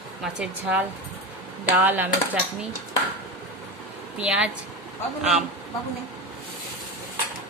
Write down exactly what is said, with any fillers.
মাছের ঝাল, ডাল, আমের চাটনি, পেঁয়াজ, আম।